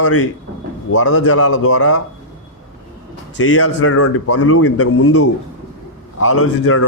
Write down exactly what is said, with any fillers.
గోదావరి వరద జలాల ద్వారా చేయాల్సినటువంటి పనులు ఇంతకు ముందు ఆలోచించినటువంటి